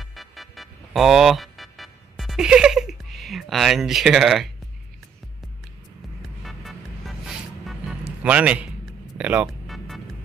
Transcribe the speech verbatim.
Oh. Anjay. Kemana nih? Belok.